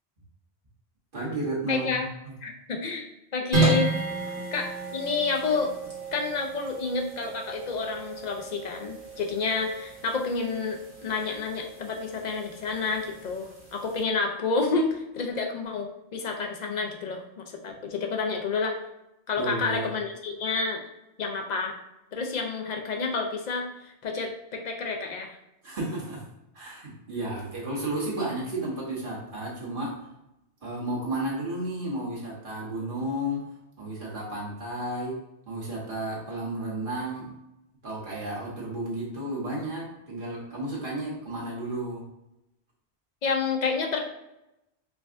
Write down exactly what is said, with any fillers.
Pagi Hai Retno. Kak, pagi Kak. Ini aku kan aku inget kalau Kakak itu orang Sulawesi kan. Jadinya aku pengen nanya-nanya tempat wisata yang ada di sana gitu. Aku pengen nabung, terus nanti aku mau wisata di sana gitu loh maksud aku. Jadi aku tanya dulu lah. Kalau Kakak Boleh. rekomendasinya yang apa? Terus yang harganya kalau bisa budget backpacker ya Kak ya. Iya, oke. Kalau Sulawesi banyak sih tempat wisata. Cuma eh, mau kemana dulu nih? Mau wisata gunung, mau wisata pantai, mau wisata kolam renang, atau kayak waterboom gitu. Banyak. Tinggal kamu sukanya kemana dulu? Yang kayaknya